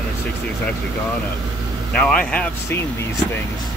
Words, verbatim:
one sixty is actually gone up. Now I have seen these things